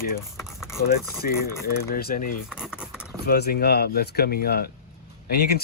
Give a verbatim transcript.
deal. So let's see if there's any fuzzing up that's coming up. And you can